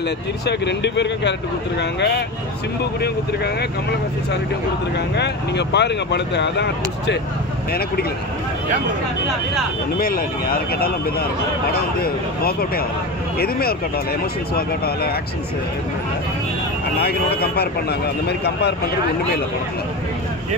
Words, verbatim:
திரிஷாக்கு ரெண்டு பேருக்கும் கேரக்டர் கொடுத்துருக்காங்க, சிம்பு கூடயும் கொடுத்துருக்காங்க, கமலஹாசன் சார்கிட்டையும் கொடுத்துருக்காங்க. நீங்கள் பாருங்கள் படத்தை, அதான் ட்விஸ்ட்டு. எனக்கு பிடிக்கல, ஒன்றுமே இல்லை. நீங்கள் யாரை கேட்டாலும் அப்படி தான் இருக்கும். படம் வந்து ஒர்க் அவுட்டே ஆகலை, எதுவுமே ஒர்க் அவுட் ஆகலை. எமோஷன்ஸ் ஒர்க் அவுட் ஆகலை, ஆக்ஷன்ஸ் எதுவுமே இல்லை. நாயகனோட கம்பேர் பண்ணாங்க, அந்த மாதிரி கம்பேர் பண்ணுறது ஒன்றுமே இல்லை படத்தில்.